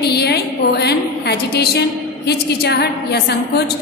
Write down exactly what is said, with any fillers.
E I O N, agitation, हिचकिचाहट या संकोच।